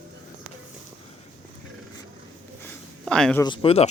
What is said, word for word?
А, я вже розповідав.